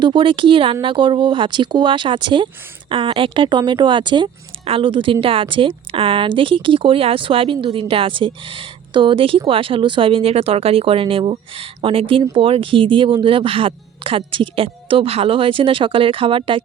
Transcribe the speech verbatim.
দুপুরে কি রান্না করব ভাবছি, কুয়াশ আছে আর একটা টমেটো আছে, আলু দু তিনটা আছে, আর দেখি কি করি, আর সয়াবিন দু তিনটা আছে। তো দেখি কুয়াশ আলু সয়াবিন দিয়ে একটা তরকারি করে নেব। অনেক দিন পর ঘি দিয়ে বন্ধুরা ভাত খাচ্ছি, এত ভালো হয়েছে না সকালের খাবারটা।